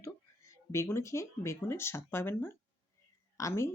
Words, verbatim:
বেগুনি খেয়ে বেগুনের স্বাদ পাবেন না। আমি